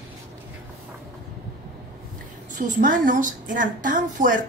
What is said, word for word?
Sus manos eran tan fuertes